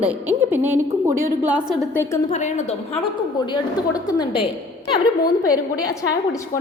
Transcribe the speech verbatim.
എങ്കിൽ പിന്നെ എനിക്കും കൂടി ഒരു ഗ്ലാസ് എടുത്തേക്കെന്ന് പറയണതും അവൾക്കും കൂടി എടുത്ത് കൊടുക്കുന്നുണ്ട്. അവർ മൂന്ന് പേരും കൂടി ആ ചായ കുടിച്ചുകൊണ്ട്